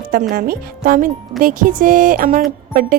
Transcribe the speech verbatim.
করতাম না আমি। তো আমি দেখি যে আমার বার্থডে